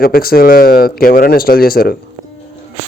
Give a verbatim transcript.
Megapixel కెమెరాని install చేశారు.